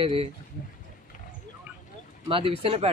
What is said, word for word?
మాది విసన్నపేట.